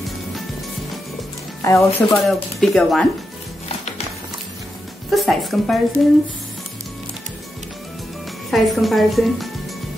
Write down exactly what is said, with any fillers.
I also got a bigger one for size comparisons. Size comparison.